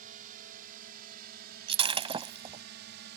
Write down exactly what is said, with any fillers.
(no speech)